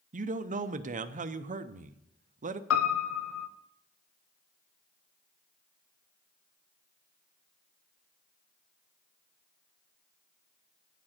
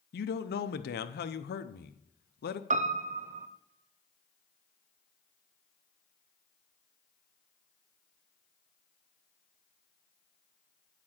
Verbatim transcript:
You don't know, madame, how you hurt me. Let it...